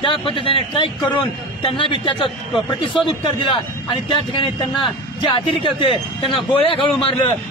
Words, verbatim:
त्या पद्धतीने स्ट्राईक करून त्यांना बी त्याचं प्रतिसाद उत्तर दिला आणि त्या ठिकाणी त्यांना जे अतिरेकी होते त्यांना गोळ्या घालून मारलं।